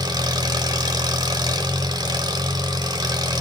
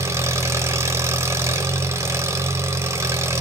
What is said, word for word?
(no speech)